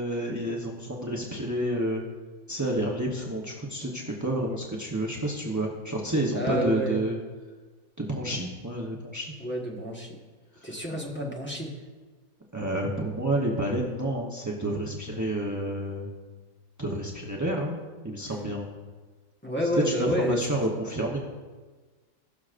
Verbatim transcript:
heu et elles ont besoin de respirer, heu, tu sais, à l'air libre. Souvent, du coup, tu sais, tu fais pas vraiment ce que tu veux. Je sais pas si tu vois? Genre, tu sais, ils ont pas Ah de ouais. de de branchies. Ouais, de branchies. Ouais, de branchies. Tu es sûr, elles ont pas de branchies? Heu, pour moi, les baleines, non, hein, c'est elles doivent respirer, heu, doivent respirer l'air, hein, il me semble bien. Ouais, C'est ouais, peut-être une bah ouais, information à reconfirmer.